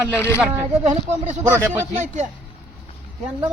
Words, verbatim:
कोंबडी सुद्धा